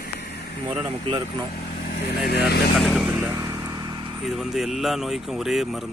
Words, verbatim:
முறை நமக்குள்ளே இருக்கணும். ஏன்னா இது யாருமே கண்டுக்கிறது இல்லை. இது வந்து எல்லா நோய்க்கும் ஒரே மருந்து.